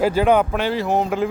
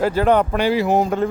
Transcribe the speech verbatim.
ਇਹ ਜਿਹੜਾ ਆਪਣੇ ਵੀ ਹੋਮ ਡਿਲੀਵਰੀ